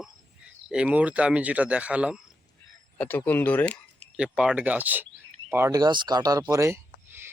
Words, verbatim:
এই মুহূর্তে আমি যেটা দেখালাম এতক্ষণ ধরে যে পাট গাছ পাট গাছ কাটার পরে